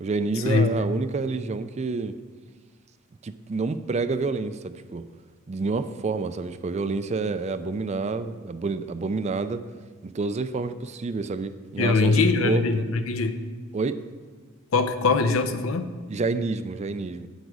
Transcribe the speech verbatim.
O jainismo é a única religião que, que não prega violência, sabe? Tipo, de nenhuma forma, sabe? Tipo, a violência é, é abominável, abominada em todas as formas possíveis, sabe? É o indígena, né? Não entendi. Oi? Qual, qual religião você tá falando? Jainismo, jainismo.